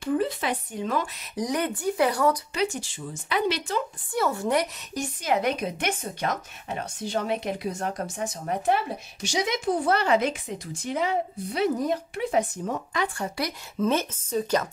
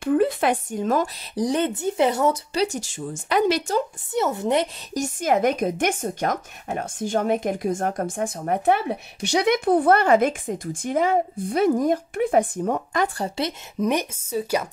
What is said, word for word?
plus facilement les différentes petites choses. Admettons, si on venait ici avec des sequins, alors si j'en mets quelques-uns comme ça sur ma table, je vais pouvoir avec cet outil-là venir plus facilement attraper mes sequins.